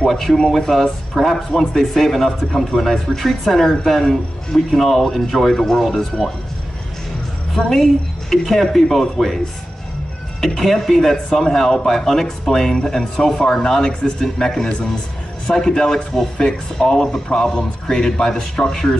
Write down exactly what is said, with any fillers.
Wachuma with us. Perhaps once they save enough to come to a nice retreat center, then we can all enjoy the world as one. For me, it can't be both ways. It can't be that somehow, by unexplained and so far non-existent mechanisms, psychedelics will fix all of the problems created by the structures